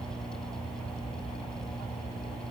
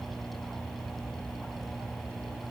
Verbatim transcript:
(no speech)